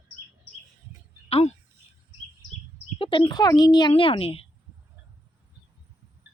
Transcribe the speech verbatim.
เอ้าก็เป็นข้อเงียงๆแนวนี่